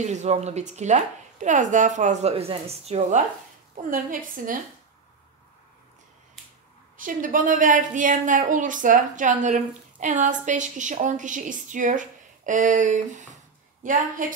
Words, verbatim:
rizomlu bitkiler biraz daha fazla özen istiyorlar. Bunların hepsini şimdi bana ver diyenler olursa canlarım, en az beş kişi on kişi istiyor. Ee, ya hepsi